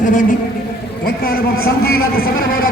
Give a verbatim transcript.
തലക്കാലം സംഘീയ സമരബോധ